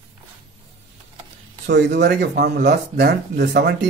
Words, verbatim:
So, இது வரைக்கும் formulas. Then, the seventeen